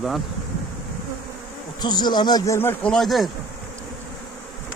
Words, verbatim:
otuz yıl emek vermek kolay değil.